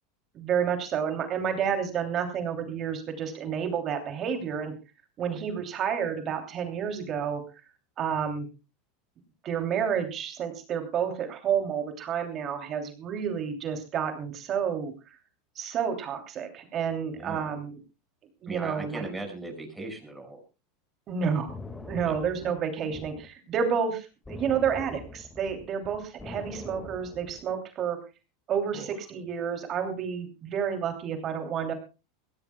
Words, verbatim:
Very much so, and my and my dad has done nothing over the years but just enable that behavior, and when he retired about ten years ago, um, their marriage, since they're both at home all the time now, has really just gotten so, so toxic, and, Yeah. um, I mean, you I I know, can't when imagine they vacation at all. No, no, there's no vacationing. They're both, you know, they're addicts. They they're both heavy smokers. They've smoked for over Oof. sixty years. I will be very lucky if I don't wind up